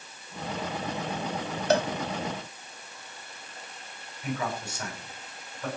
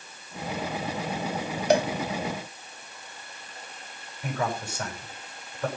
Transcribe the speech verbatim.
and drop the sand.